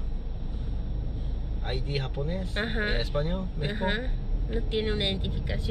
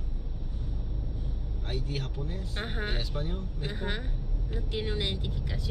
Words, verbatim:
I D japonés, uh-huh. español, México. Uh-huh. No tiene una identificación.